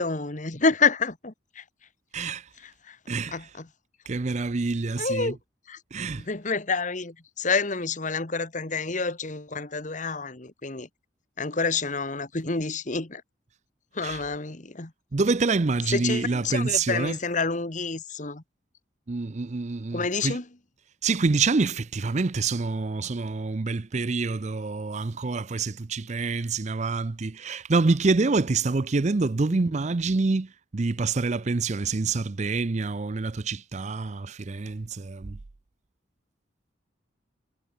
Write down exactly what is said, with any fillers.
Che meraviglia, sì. Che meraviglia. So che non mi ci vuole ancora tanti anni. Io ho cinquantadue anni, quindi ancora ce n'ho una quindicina. Mamma mia. Dove te la Se ci immagini la penso che per me pensione? sembra lunghissimo. Mm, mm, mm, mm. Come Qui- dici? Sì, quindici anni effettivamente sono, sono un bel periodo ancora, poi se tu ci pensi in avanti. No, mi chiedevo e ti stavo chiedendo dove immagini di passare la pensione, se in Sardegna o nella tua città, a Firenze.